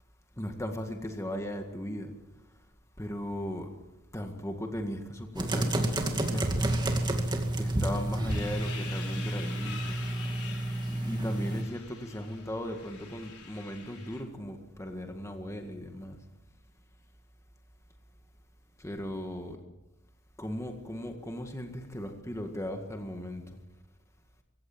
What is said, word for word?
No es tan fácil que se vaya de tu vida, pero tampoco tenías que soportar que estaban más allá de lo que realmente era el límite. Y también es cierto que se ha juntado de pronto con momentos duros como perder a una abuela y demás. Pero, ¿cómo, cómo, cómo sientes que lo has piloteado hasta el momento?